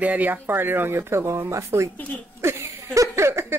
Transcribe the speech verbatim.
Daddy, I farted on your pillow in my sleep.